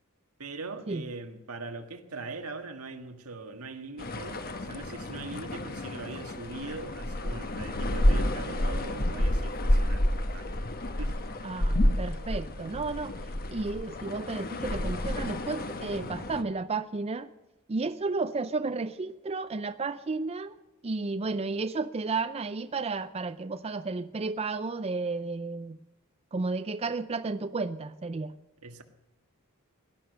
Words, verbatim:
Pero Sí. eh, para lo que es traer ahora no hay mucho, no hay límite, o sea, no sé si no hay límite, pero sé que lo habían subido, así como para el límite de entrada y pago como que todavía sigue funcionando, bastante. Ah, perfecto. No, no. Y si vos te decís que te funcionan, después eh, pasame la página. Y es solo, o sea, yo me registro en la página y bueno, y ellos te dan ahí para, para que vos hagas el prepago de, de- como de que cargues plata en tu cuenta, sería. Exacto.